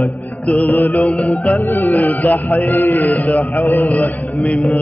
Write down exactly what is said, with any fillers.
تظلم قلب ضحيت حرك من